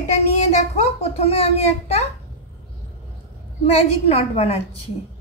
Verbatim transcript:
এটা নিয়ে দেখো প্রথমে আমি একটা ম্যাজিক নট বানাচ্ছি।